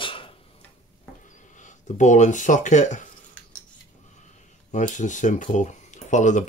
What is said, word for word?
the ball and socket. Nice and simple. Follow the